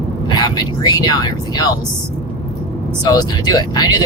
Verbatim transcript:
I have my degree now and everything else. So I was going to do it. I knew that